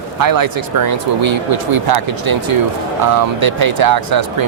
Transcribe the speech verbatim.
Highlights experience, which we, which we packaged into um, the pay-to-access premium